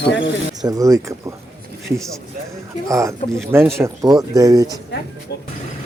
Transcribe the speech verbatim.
Це велика по шість, а більш менша по дев'ять.